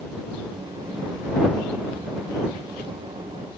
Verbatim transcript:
(no speech)